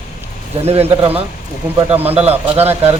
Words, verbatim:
జన్ని వెంకటరమణ, ఉక్కుంపేట మండల ప్రధాన కార్యదర్శి.